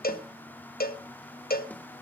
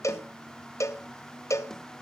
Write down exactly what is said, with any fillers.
(no speech)